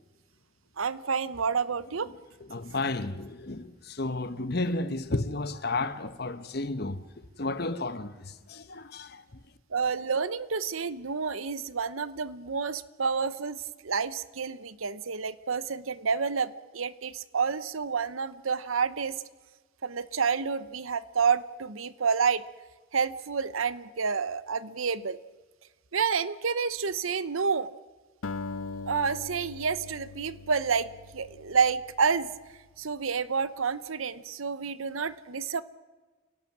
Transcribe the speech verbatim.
I'm fine. What about you? I'm fine. So today we are discussing our start for saying no. So what are your thought on this? Uh, learning to say no is one of the most powerful s- life skill we can say like person can develop, yet it's also one of the hardest. From the childhood we have taught to be polite, helpful, and uh, agreeable. We are encouraged to say no, uh, say yes to the people like like us, so we avoid confidence, so we do not disappoint